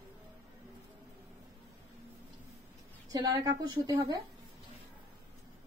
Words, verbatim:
ছেলারা কাপড় সুতি হবে